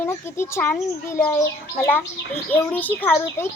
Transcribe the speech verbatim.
किती छान दिलं आहे मला एवढीशी खारुताई